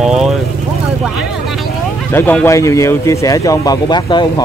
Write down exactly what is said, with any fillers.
Ôi. Để con quay nhiều nhiều chia sẻ cho ông bà cô bác tới ủng hộ.